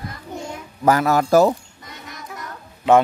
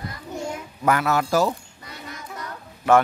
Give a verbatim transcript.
Ban auto